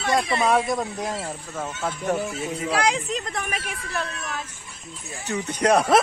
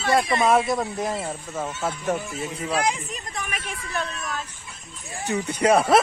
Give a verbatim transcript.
क्या कमाल के बंदे हैं यार, बताओ हद होती है किसी बात की। बताओ मैं कैसी लग रही हूँ आज? चूतिया।